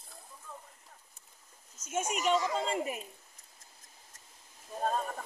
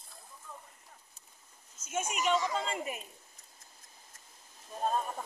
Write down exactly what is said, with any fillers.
Sigaw-sigaw ka pa man din.